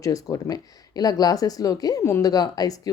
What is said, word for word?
చేసుకోవటమే. ఇలా గ్లాసెస్లోకి ముందుగా ఐస్ క్యూబ్